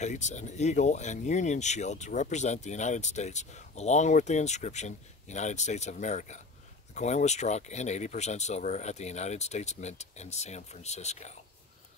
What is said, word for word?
an eagle and Union shield to represent the United States, along with the inscription, United States of America. The coin was struck in eighty percent silver at the United States Mint in San Francisco.